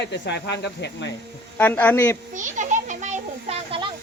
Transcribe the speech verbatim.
แต่สายพันธุ์กับแท็กใหม่อันอันนี้สีกระเฮ็ดให้ใหม่หุ่นสร้างกำลัง